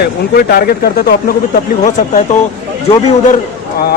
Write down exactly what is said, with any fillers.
उनको ही टारगेट करते तो अपने को भी तकलीफ हो सकता है। तो जो भी उधर